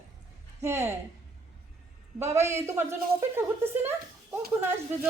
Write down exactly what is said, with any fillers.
হ্যাঁ বাবা এই তোমার জন্য অপেক্ষা করতেছে না, কখন আসবে।